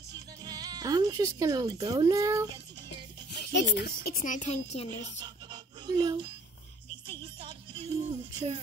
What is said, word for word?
I'm just gonna go now. Jeez. It's it's nighttime, Candace. I know. Mm, sure.